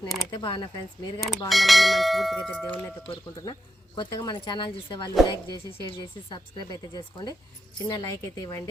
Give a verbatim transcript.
నేనైతే బాగున్నా ఫ్రెండ్స్, మీరు కానీ బాగుండాలని మనస్ఫూర్తిగా అయితే దేవుడిని అయితే కోరుకుంటున్నా. కొత్తగా మన ఛానల్ చూసే వాళ్ళు లైక్ చేసి షేర్ చేసి సబ్స్క్రైబ్ అయితే చేసుకోండి, చిన్న లైక్ అయితే ఇవ్వండి.